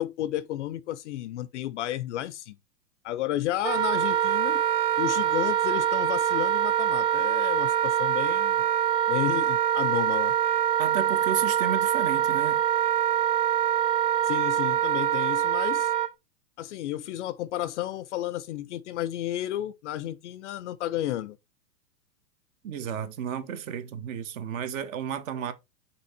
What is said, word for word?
o poder econômico assim mantém o Bayern lá em cima. Agora já na Argentina, os gigantes eles estão vacilando em mata-mata. É uma situação bem, bem anômala. Até porque o sistema é diferente, né? Sim, sim, também tem isso, mas assim, eu fiz uma comparação falando assim de quem tem mais dinheiro na Argentina não está ganhando. Exato, não, perfeito, isso. Mas é o mata-mata.